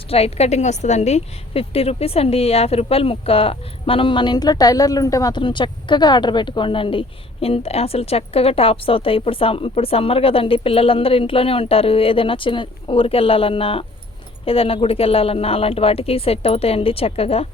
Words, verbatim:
Straight cutting వస్తుందండి. Fifty rupees అండి, యాభై రూపాయలు ముక్క. మనం మన ఇంట్లో టైలర్లు ఉంటే మాత్రం చక్కగా ఆర్డర్ పెట్టుకోండి అండి. ఇంత అసలు చక్కగా టాప్స్ అవుతాయి. ఇప్పుడు సమ్ ఇప్పుడు సమ్మర్ కదండి, పిల్లలందరూ ఇంట్లోనే ఉంటారు. ఏదైనా చిన్న ఊరికి వెళ్ళాలన్నా, ఏదైనా గుడికి వెళ్ళాలన్నా అలాంటి వాటికి సెట్ అవుతాయండి చక్కగా.